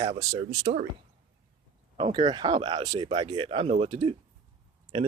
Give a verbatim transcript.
have a certain story. I don't care how out of shape I get. I know what to do.